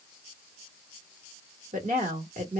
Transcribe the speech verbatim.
But now, at